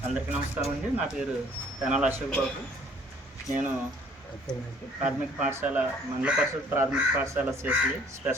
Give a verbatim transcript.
అందరికీ నమస్కారం అండి. నా పేరు తెనాలి అశోక్ బాబు. నేను ప్రాథమిక పాఠశాల మండల పరిషత్ ప్రాథమిక పాఠశాల చేసి